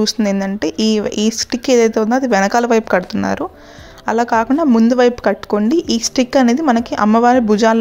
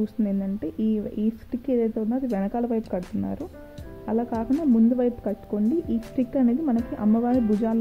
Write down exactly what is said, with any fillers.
చూస్తుంది ఏంటంటే ఈ ఈ స్టిక్ ఏదైతే ఉందో అది వెనకాల వైపు కడుతున్నారు. అలా కాకుండా ముందు వైపు కట్టుకోండి. ఈ స్టిక్ అనేది మనకి అమ్మవారి భుజాల